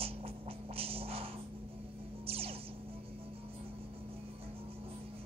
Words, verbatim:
(no speech)